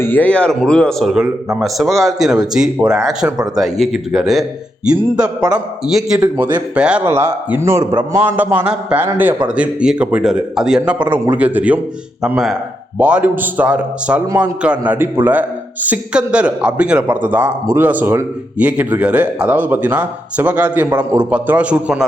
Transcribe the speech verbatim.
A R Murugadoss அவர்கள் நம்ம சிவகார்த்திகேயனை வச்சு ஒரு ஆக்ஷன் படத்தை இயக்கிட்டு இருக்காரு. இந்த படம் இயக்கிட்டு இருக்கும் போதே பேரலா இன்னொரு பிரம்மாண்டமான பேன் இண்டியா படத்தையும் இயக்க போயிட்டாரு. அது என்ன படம் உங்களுக்கே தெரியும். நம்ம பாலிவுட் ஸ்டார் சல்மான் கான் நடிப்புல சிக்கந்தர் அப்படிங்கிற படத்தை தான் முருகதாஸ் அவர்கள் இயக்கிட்டு இருக்காரு. அதாவது பார்த்தீங்கன்னா சிவகார்த்திகேயன் படம் ஒரு பத்து நாள் ஷூட் பண்ண